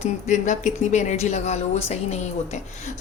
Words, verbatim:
दिन में आप कितनी भी एनर्जी लगा लो वो सही नहीं होते हैं।